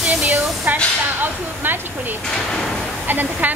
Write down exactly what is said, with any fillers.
Steering wheel press down automatically. And then the camera